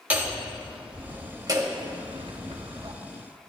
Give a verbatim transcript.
(no speech)